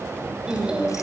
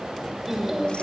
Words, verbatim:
Mm-hmm.